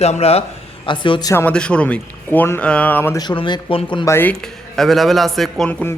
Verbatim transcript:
তো আমরা আজকে হচ্ছে আমাদের শোরুমে কোন আমাদের শোরুমে কোন কোন বাইক অ্যাভেলেবেল আছে, কোন কোন